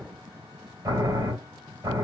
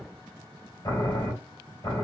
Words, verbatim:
(no speech)